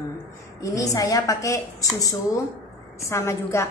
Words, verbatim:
Ini hmm. saya pakai susu sama juga